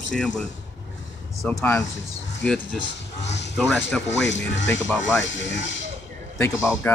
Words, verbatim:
seeing, but sometimes it's good to just throw that stuff away, man, and think about life, man. Think about God.